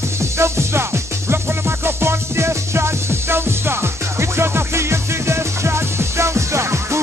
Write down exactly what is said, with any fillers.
Don't stop. Look on the microphone, yes, chat. Don't stop. It's on the T N T, yes, chat. Don't stop.